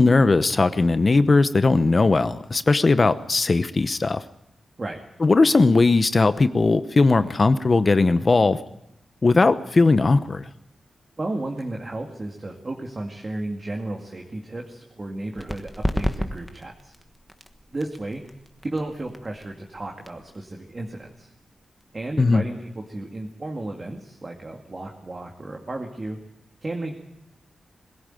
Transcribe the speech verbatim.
nervous talking to neighbors they don't know well, especially about safety stuff. Right. What are some ways to help people feel more comfortable getting involved without feeling awkward? Well, one thing that helps is to focus on sharing general safety tips or neighborhood updates in group chats. This way, people don't feel pressure to talk about specific incidents. And Hmm. inviting people to informal events like a block walk or a barbecue can make